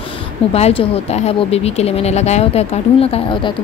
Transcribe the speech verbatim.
mobile जो होता है वो बेबी के लिए मैंने लगाया होता है, कार्टून लगाया होता है, तो